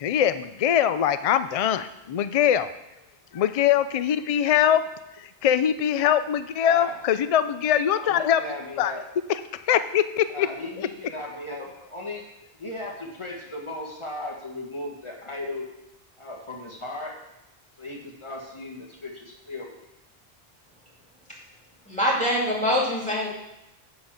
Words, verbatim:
Yeah, Miguel, like, I'm done. Miguel. Miguel, can he be helped? Can he be helped, Miguel? Because you know, Miguel, you're trying to help everybody. he, he, he cannot be helped. Only he has to pray to the Most High to remove the idol uh, from his heart so he can start seeing the scriptures clearly. My dang emojis ain't